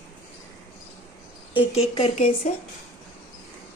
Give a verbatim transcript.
एक एक करके इसे